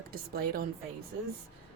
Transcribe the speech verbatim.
displayed on vases